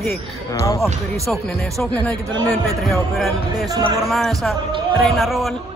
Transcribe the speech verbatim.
hik á okkur í sókninni. Sóknin hefði getið verið mun betri hjá okkur en við svona vorum aðeins að reyna að róa